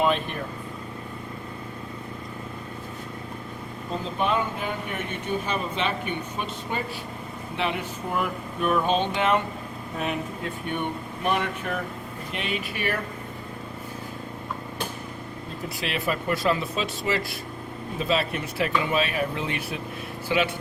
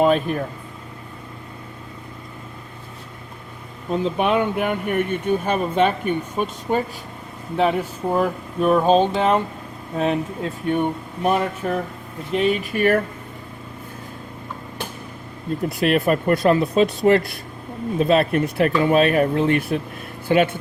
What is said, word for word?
right here. On the bottom down here you do have a vacuum foot switch, and that is for your hold down. And if you monitor the gauge here, you can see if I push on the foot switch, the vacuum is taken away, I release it. So that's